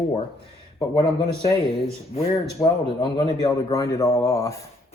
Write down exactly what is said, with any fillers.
four. But what I'm going to say is, where it's welded, I'm going to be able to grind it all off